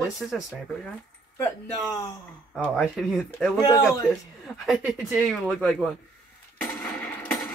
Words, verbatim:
This is a sniper gun? But no. Oh, I didn't even. It looked really? like a pistol. It didn't even look like one.